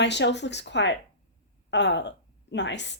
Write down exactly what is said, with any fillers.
My shelf looks quite uh, nice.